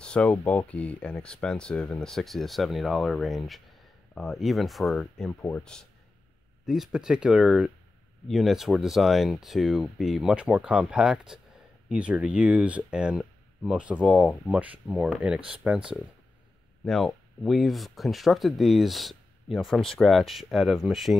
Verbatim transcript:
so bulky and expensive in the sixty to seventy dollar range, uh, even for imports. These particular units were designed to be much more compact, easier to use, and most of all, much more inexpensive. Now, we've constructed these, you know, from scratch out of machines